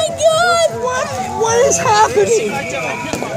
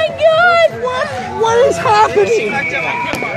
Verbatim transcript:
Oh my God! What, what is happening?